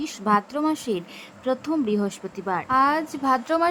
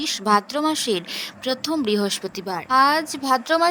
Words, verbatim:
ভাদ্র মাসের প্রথম বৃহস্পতিবার। আজ ভাদ্র মাস